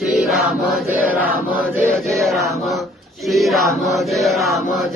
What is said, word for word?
Shriram Jai Ram Jai Jai Ram Shriram Jai Ram.